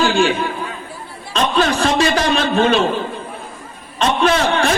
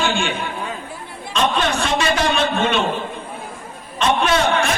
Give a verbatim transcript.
के लिए अपना सभ्यता मत भूलो, अपना